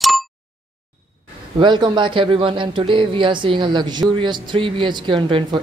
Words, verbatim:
Welcome back everyone, and today we are seeing a luxurious three B H K on rent for